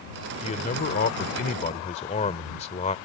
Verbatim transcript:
He had never offered anybody his arm in his life.